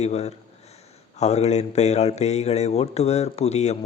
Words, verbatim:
இவர் அவர்களின் பெயரால் பேய்களை ஓட்டுவர். புதிய